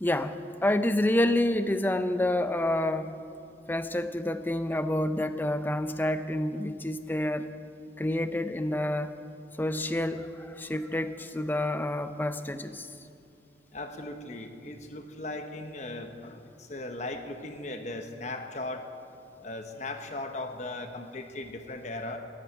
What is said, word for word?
Yeah, uh, it is really it is on the uh, faster to the thing about that uh, construct in which is there created in the social shifted to the uh, past stages. Absolutely, it looks like in, uh, it's uh, like looking at a snapshot, a snapshot of the completely different era.